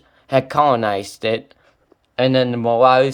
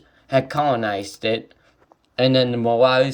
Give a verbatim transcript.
had colonized it, and then the Moais